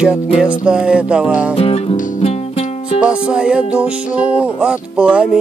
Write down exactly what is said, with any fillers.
Вместо этого, спасая душу от пламени.